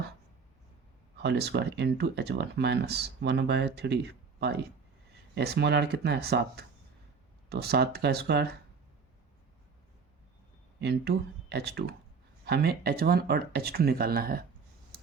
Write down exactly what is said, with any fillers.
Whole square into H one minus one by three pi small are कितना है सात, तो सात का स्क्वायर इंटू एच टू। हमें एच वन और एच टू निकालना है।